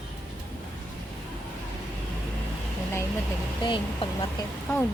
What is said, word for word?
Nalay mo dagito eh, pag market. Oh,